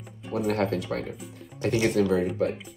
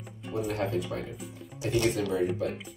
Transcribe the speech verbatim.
one and a half inch binder. I think it's inverted, but